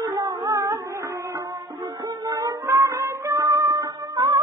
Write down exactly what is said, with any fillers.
(no speech)